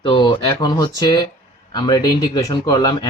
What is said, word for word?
তো এখন হচ্ছে আমরা এটা ইন্টিগ্রেশন করলাম